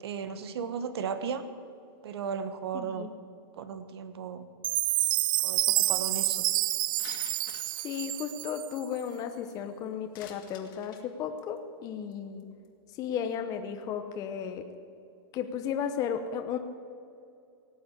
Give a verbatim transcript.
Eh, no sé si vos vas a terapia, pero a lo mejor Sí, por un tiempo podés ocuparlo en eso. sí, justo tuve una sesión con mi terapeuta hace poco y sí, ella me dijo que, que pues iba a ser un